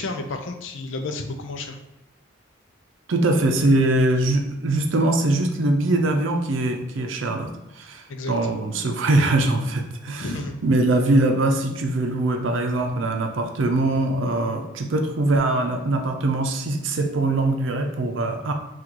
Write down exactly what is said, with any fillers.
cher, mais par contre, il- là-bas, c'est beaucoup moins cher. Tout à fait. C'est ju- justement, c'est juste le billet d'avion qui est, qui est cher là, Exact. dans ce voyage en fait. Mais la vie là-bas, si tu veux louer par exemple un appartement, euh, tu peux trouver un, un appartement si c'est pour une longue durée, pour euh, un